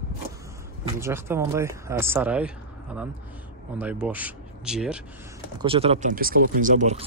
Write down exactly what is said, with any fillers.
Бұл жақта мұндай сарай, анан мұндай бош жер. Көше тараптан Пескаловкин забор